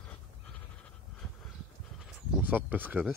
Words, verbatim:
Un sap pescador.